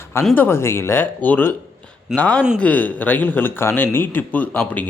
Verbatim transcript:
அந்த வகையில் ஒரு நான்கு ரயில்களுக்கான நீட்டிப்பு அப்படிங்கிற